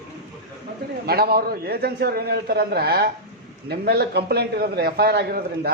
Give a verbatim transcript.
madam ಅವರು agency ಅವ್ರು ಏನು ಹೇಳ್ತಾರೆ ಅಂದರೆ ನಿಮ್ಮೆಲ್ಲ ಕಂಪ್ಲೇಂಟ್ ಇರೋದ್ರೆ ಎಫ್ ಐ ಆರ್ ಆಗಿರೋದ್ರಿಂದ